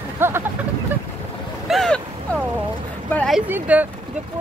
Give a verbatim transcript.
Oh, but I see the the